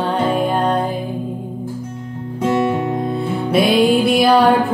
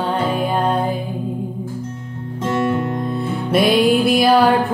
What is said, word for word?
Maybe our